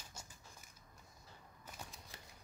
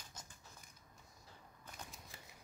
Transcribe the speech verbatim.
(no speech)